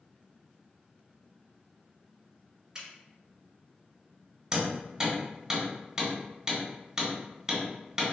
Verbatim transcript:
(no speech)